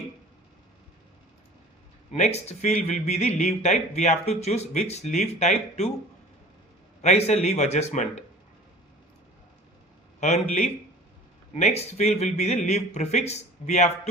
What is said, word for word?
Next field will be the leaf type. We have to choose which leaf type to raise a leaf adjustment. Earned leaf. Next field will be the leaf prefix. We have to